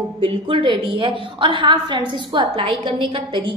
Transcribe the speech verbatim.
बिल्कुल रेडी है। और हाँ फ्रेंड्स, इसको अप्लाई करने का तरीका